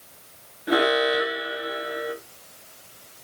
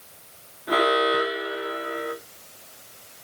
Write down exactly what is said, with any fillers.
(no speech)